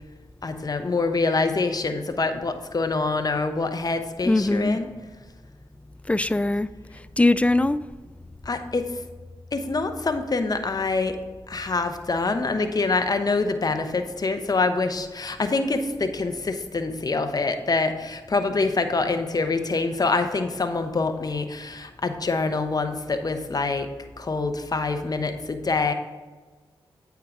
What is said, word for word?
I don't know, more realizations about what's going on or what headspace mm-hmm. you're in. For sure. Do you journal? I, it's it's not something that I have done, and again I, I know the benefits to it, so I wish I think it's the consistency of it that probably if I got into a routine. So I think someone bought me a journal once that was like called five minutes a day.